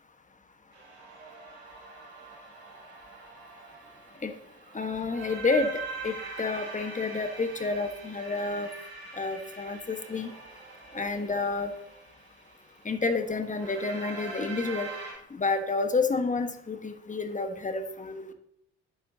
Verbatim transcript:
It, uh, it did. It uh, painted a picture of her, uh, uh, Francis Lee and uh, intelligent and determined individual, but also someone who deeply loved her family.